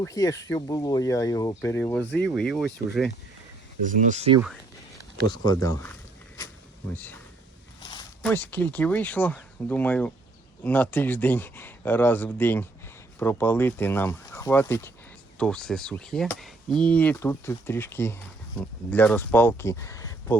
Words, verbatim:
Сухе, що було, я його перевозив і ось уже зносив, поскладав. Ось. Ось скільки вийшло. Думаю, на тиждень, раз в день пропалити нам хватить. То все сухе. І тут трішки для розпалки